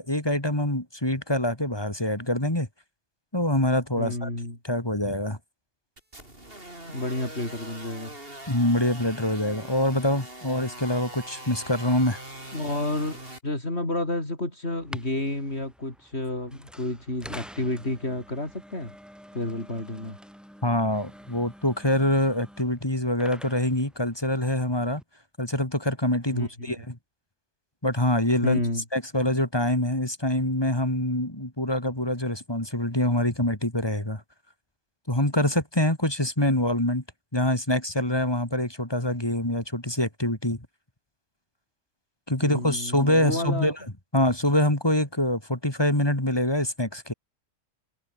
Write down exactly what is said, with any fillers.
एक आइटम हम स्वीट का लाके बाहर से ऐड कर देंगे तो हमारा थोड़ा सा ठीक हम्म, ठाक हो जाएगा। बढ़िया प्लेटर बन जाएगा। हम्म, बढ़िया प्लेटर हो जाएगा। और बताओ, और इसके अलावा कुछ मिस कर रहा हूँ मैं? और जैसे मैं बोल रहा था, जैसे कुछ गेम या कुछ कोई चीज़ एक्टिविटी क्या करा सकते हैं फेयरवेल पार्टी में? हाँ, वो तो खैर एक्टिविटीज़ वगैरह तो रहेंगी, कल्चरल है हमारा। कल्चरल तो खैर कमेटी दूसरी है। हम्म। बट हाँ, ये लंच हम्म। स्नैक्स वाला जो टाइम है, इस टाइम में हम पूरा का पूरा जो रिस्पॉन्सिबिलिटी है हमारी कमेटी पे रहेगा। तो हम कर सकते हैं कुछ इसमें इन्वॉल्वमेंट, जहाँ स्नैक्स चल रहा है वहाँ पर एक छोटा सा गेम या छोटी सी एक्टिविटी। क्योंकि देखो, हम्म, सुबह वो वाला। सुबह ना, हाँ सुबह हमको एक फोर्टी फाइव मिनट मिलेगा स्नैक्स के।